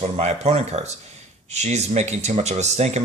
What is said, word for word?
one of my opponent cards. She's making too much of a stink in